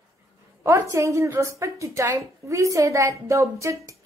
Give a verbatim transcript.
or change in respect to time, we say that the object